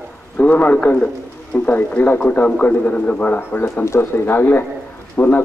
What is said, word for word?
ಸೇವೆ ಮಾಡ್ಕೊಂಡು ಇಂಥ ಈ ಕ್ರೀಡಾಕೂಟ ಹಮ್ಮಿಕೊಂಡಿದ್ದಾರೆ ಅಂದರೆ ಭಾಳ ಒಳ್ಳೆ ಸಂತೋಷ. ಈಗಾಗಲೇ ಮೂರ್ನಾಲ್ಕು